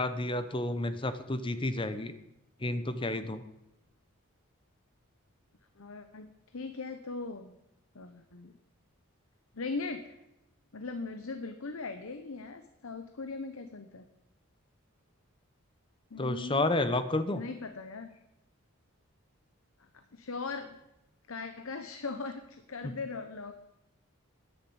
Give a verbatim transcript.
दिया तो मेरे हिसाब से तू जीत ही जाएगी। हिंट तो क्या ही दूं। हाँ ठीक है तो रिंगिट। मतलब मुझे बिल्कुल भी आइडिया ही नहीं है साउथ कोरिया में क्या चलता है। तो श्योर है, लॉक कर दूं? नहीं पता यार। श्योर। काय का श्योर कर दे लॉक।